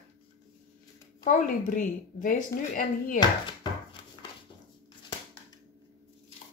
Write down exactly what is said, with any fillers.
Kolibrie, wees nu en hier.